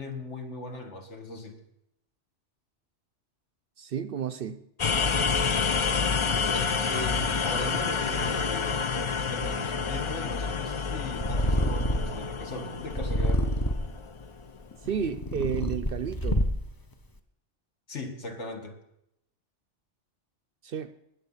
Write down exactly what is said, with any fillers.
Tiene muy, muy buena animación, eso sí. Sí, como así. Este, hablando de, de animación, hay una animación, no sé si has visto este, de caso- de casualidad. Sí, el, el Calvito. Sí, exactamente. Sí.